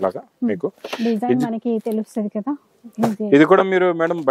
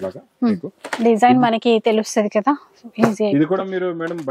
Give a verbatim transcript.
లాగా మీకు డిజైన్ మనకి తెలుస్తుంది కదా. ఇది కూడా మీరు మేడం